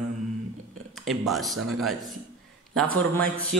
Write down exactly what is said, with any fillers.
e basta ragazzi. La formazione